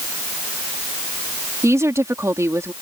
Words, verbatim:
User difficulty with